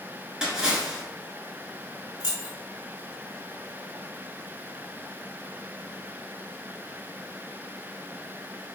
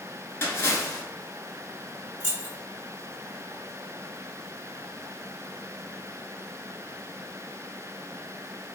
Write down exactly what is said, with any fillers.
(no speech)